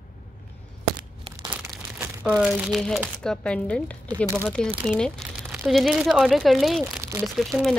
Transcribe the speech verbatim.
और ये है इसका पेंडेंट जो कि बहुत ही हसीन है। तो जल्दी जल्दी से ऑर्डर कर लें, डिस्क्रिप्शन में